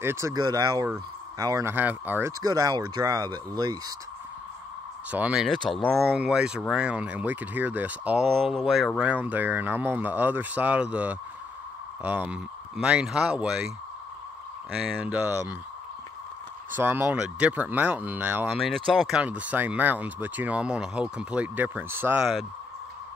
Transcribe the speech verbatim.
it's a good hour, hour and a half, or it's a good hour drive at least. So, I mean, it's a long ways around, and we could hear this all the way around there, and I'm on the other side of the um, main highway, and um, so I'm on a different mountain now. I mean, it's all kind of the same mountains, but, you know, I'm on a whole complete different side,